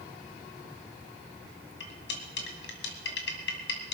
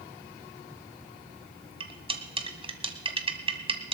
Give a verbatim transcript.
(no speech)